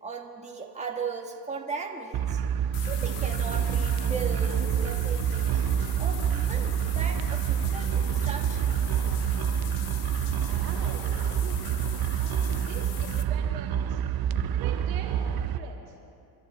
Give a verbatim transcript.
on the others for their needs. So they cannot read bills, messages, or even that a future instructions. This independence limit their progress.